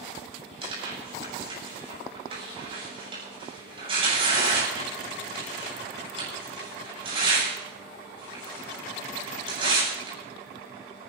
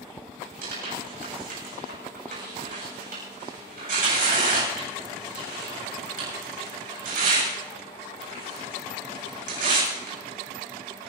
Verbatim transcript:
(no speech)